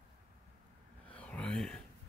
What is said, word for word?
Right.